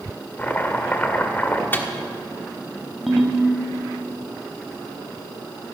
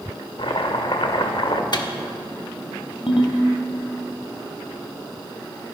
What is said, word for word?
(no speech)